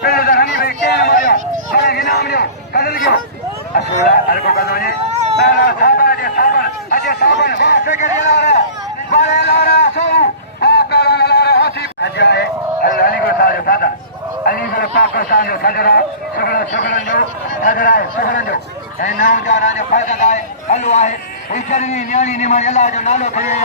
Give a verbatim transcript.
नालो